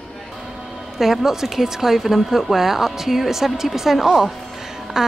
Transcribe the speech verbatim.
They have lots of kids clothing and footwear up to seventy percent off.